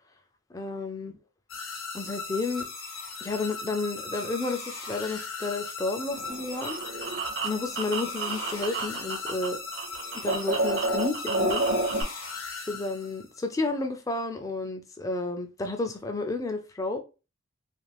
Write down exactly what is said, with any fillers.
Ähm, und seitdem, ja, dann, dann, dann irgendwann ist es leider noch leider gestorben nach sieben Jahren. Und dann wusste meine Mutter sich nicht zu helfen und äh, dann wollten wir das Kaninchen holen. Sind dann zur Tierhandlung gefahren und ähm, dann hat uns auf einmal irgendeine Frau